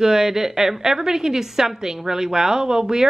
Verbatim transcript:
good. Everybody can do something really well. Well, we're